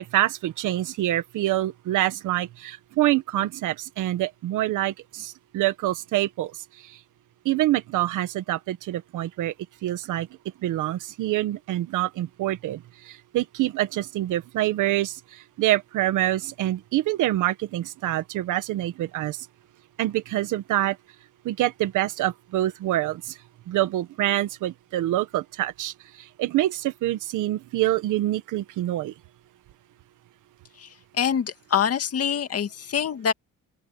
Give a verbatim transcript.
fast food chains here feel less like foreign concepts and more like s- local staples. Even McDonald's has adopted to the point where it feels like it belongs here and not imported. They keep adjusting their flavors, their promos, and even their marketing style to resonate with us. And because of that, we get the best of both worlds, global brands with the local touch. It makes the food scene feel uniquely Pinoy. And honestly, I think that